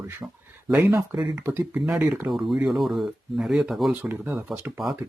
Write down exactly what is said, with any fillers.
விஷயம். Line of credit பற்றி பின்னாடி இருக்கிற ஒரு வீடியோவில் ஒரு நிறைய தகவல் சொல்லியிருந்தேன். அதை ஃபஸ்ட்டு பார்த்துட்டு